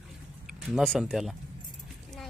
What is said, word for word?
नसन त्याला